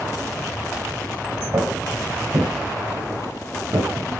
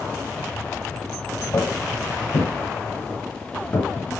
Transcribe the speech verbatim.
(no speech)